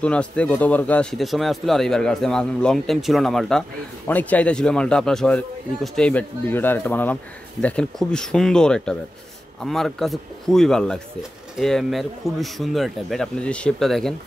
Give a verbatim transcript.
নতুন আসতে গতবার শীতের সময় আসছিল আর এইবার আসতে লং টাইম ছিল না মালটা, অনেক চাহিদা ছিল মালটা। আপনারা সবাই রিকোয়েস্টে এই ভিডিওটা একটা বানালাম। দেখেন খুবই সুন্দর একটা ব্যাট, আমার কাছে খুবই ভালো লাগছে। এ এম এর খুবই সুন্দর একটা ব্যাট। আপনি যদি শেপটা দেখেন